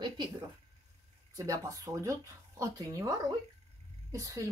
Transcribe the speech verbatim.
Эпиграф. Тебя посадят, а ты не воруй. Из фильма